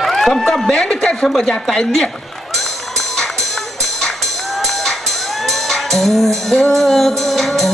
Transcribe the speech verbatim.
सबका बैंड कैसे बजाता है देख।